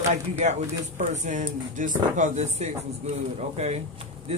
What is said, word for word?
like you got with this person just because their sex was good, okay?